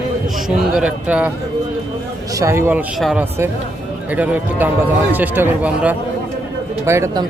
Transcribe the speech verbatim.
সুন্দর একটা শাহিওয়াল সার আছে, এটারও একটু দাম বাজানোর চেষ্টা করবো আমরা। ভাই এটার দাম